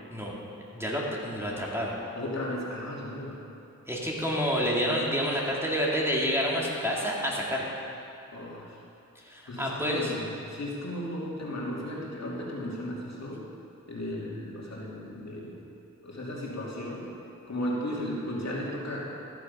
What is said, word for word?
No, ya lo, lo atraparon. Otra vez, ah, no. Es que como le dieron, digamos, la carta de libertad, ya llegaron a su casa a sacarlo. Oh, pues es Ah, pues, como, sí, es como todo un tema, ¿no? Fíjate que ahorita que mencionas eso, del, o sea, del, de, o sea, esa situación, como tú dices, pues ya le toca